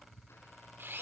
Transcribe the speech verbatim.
(no speech)